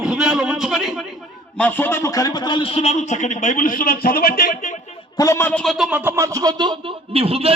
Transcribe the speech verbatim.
హృదయాల్లో ఉంచుకొని మా సోదరులు కరిపత్రాలు ఇస్తున్నారు, చక్కటి బైబిల్ ఇస్తున్నారు, చదవండి. కులం మార్చుకోవద్దు, మతం మార్చుకోవద్దు, మీ హృదయ